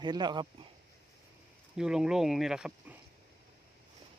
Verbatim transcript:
เห็นแล้วครับอยู่โล่งๆนี่แหละครับ